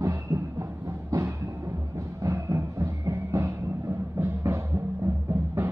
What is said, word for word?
(no speech)